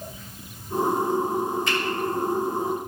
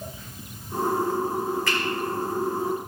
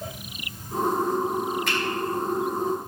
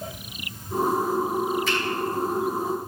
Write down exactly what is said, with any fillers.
(no speech)